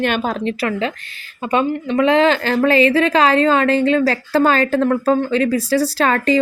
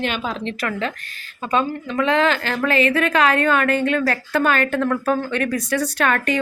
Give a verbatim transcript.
ഞാൻ പറഞ്ഞിട്ടുണ്ട്. അപ്പം നമ്മൾ നമ്മൾ ഏതൊരു കാര്യമാണെങ്കിലും വ്യക്തമായിട്ട് നമ്മളിപ്പം ഒരു ബിസിനസ് സ്റ്റാർട്ട് ചെയ്യുക